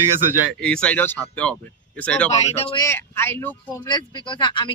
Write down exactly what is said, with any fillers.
ঠিক আছে, যে এই সাইডেও ছাড়তে হবে, এই সাইডেও by the way I look homeless because আমি